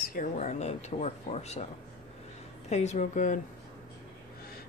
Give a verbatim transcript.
here where I live to work for, so pays real good.